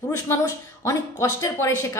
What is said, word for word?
পুরুষ মানুষ অনেক কষ্টের পরে সে